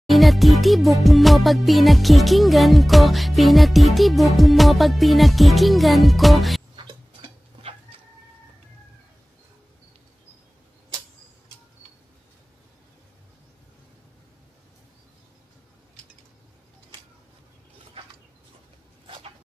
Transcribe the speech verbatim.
Pinatitibok mo pag pinakikinggan ko, pinatitibok mo pag pinakikinggan ko.